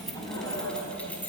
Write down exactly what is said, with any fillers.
(no speech)